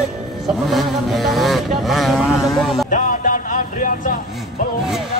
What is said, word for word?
Sementara kita Dadan Adriansa